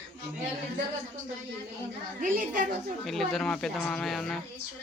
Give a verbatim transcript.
వీళ్ళిద్దరు మా పెద్ద మామయ్య ఉన్నారు.